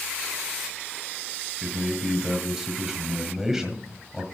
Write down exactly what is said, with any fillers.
It may be that the situation of imagination